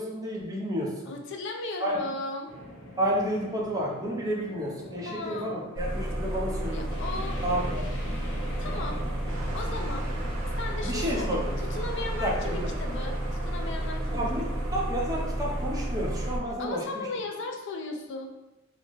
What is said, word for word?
değil, bilmiyorsun. Hatırlamıyorum. Halide Edip adı var. Bunu bile bilmiyorsun. Eşek herif ama gelmiş buraya bana söylüyor. Tamam. Tamam. O zaman sen de şu bir şey Tutunamayanlar kimin kitabı? Tutunamayanlar kimin? Abi kitap yazar kitap konuşmuyoruz. Şu an bazen ama sen bana yazar soruyorsun.